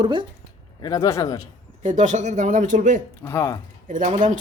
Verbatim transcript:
করবে? এটা দশ হাজার। এই দশ হাজার দামাদামি চলবে? হ্যাঁ, এটা দামাদামি